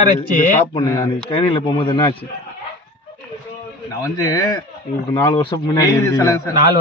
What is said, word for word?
Stop பண்ணுங்க. நீ கைனில போகும்போது என்னாச்சு? நான் வந்து உங்களுக்கு நாலு வருஷம் முன்னாடி நாலு